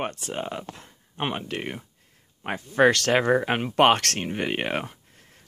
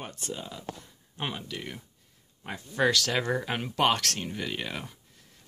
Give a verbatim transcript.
What's up? I'm gonna do my first ever unboxing video.